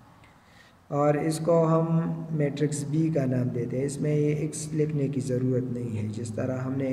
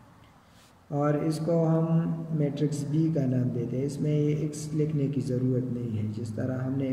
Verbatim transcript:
और इसको हम मैट्रिक्स बी का नाम देते हैं। इसमें ये एक्स लिखने की ज़रूरत नहीं है, जिस तरह हमने